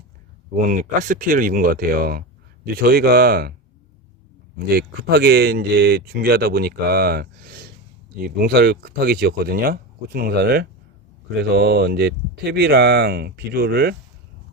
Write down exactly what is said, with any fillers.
이건 가스 피해를 입은 것 같아요. 이제 저희가 이제 급하게 이제 준비하다 보니까 이 농사를 급하게 지었거든요. 고추 농사를. 그래서 이제 퇴비랑 비료를